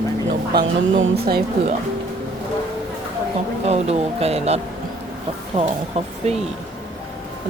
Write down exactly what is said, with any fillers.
ขนมปังนุ่มๆไส้เผือกฮอกไกโดไก่รัดฟักทองคอฟฟี่